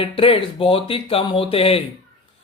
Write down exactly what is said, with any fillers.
Trades बहुत ही कम होते हैं।